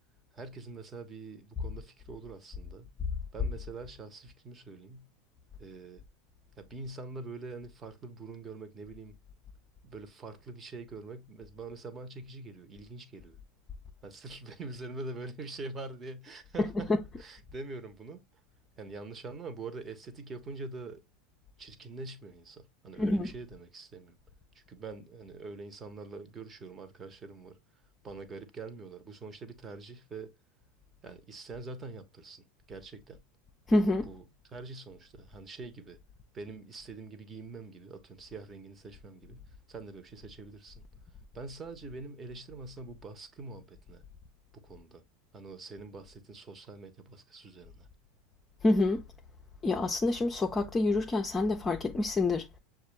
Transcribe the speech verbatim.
Herkesin mesela bir bu konuda fikri olur aslında. Ben mesela şahsi fikrimi söyleyeyim. Ee, Ya bir insanda böyle hani farklı bir burun görmek, ne bileyim, böyle farklı bir şey görmek mes- bana mesela bana çekici geliyor, ilginç geliyor. Ha, sırf benim üzerimde de böyle bir şey var diye demiyorum bunu. Yani yanlış anlama. Bu arada estetik yapınca da çirkinleşmiyor insan. Hani Hı öyle bir hı. şey de demek istemiyorum. Çünkü ben hani öyle insanlarla görüşüyorum, arkadaşlarım var. Bana garip gelmiyorlar. Bu sonuçta bir tercih ve yani isteyen zaten yaptırsın. Gerçekten. Hı hı. Bu tercih sonuçta. Hani şey gibi, benim istediğim gibi giyinmem gibi, atıyorum siyah rengini seçmem gibi. Sen de böyle bir şey seçebilirsin. Ben sadece, benim eleştirim aslında bu baskı muhabbetine bu konuda. Hani o senin bahsettiğin sosyal medya baskısı üzerine. Hı hı. Ya aslında şimdi sokakta yürürken sen de fark etmişsindir.